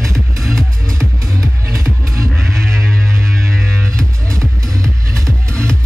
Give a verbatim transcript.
(no speech)